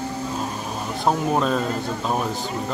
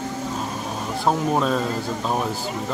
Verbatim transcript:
어, 성물에 지금 나와 있습니다.